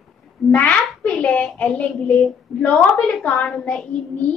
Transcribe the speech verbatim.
മാപ്പിലെ അല്ലെങ്കിൽ ഗ്ലോബിൽ കാണുന്ന ഈ